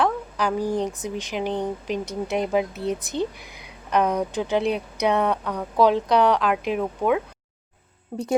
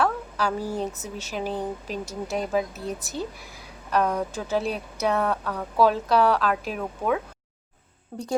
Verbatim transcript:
আমি এক্সিবিশনে পেন্টিংটা এবার দিয়েছি টোটালি একটা কলকা আর্টের ওপর। বিকেল